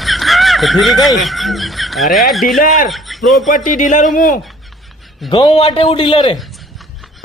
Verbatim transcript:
अरे dealer, property dealer हूँ, गाँव वाटे वो डीलर है।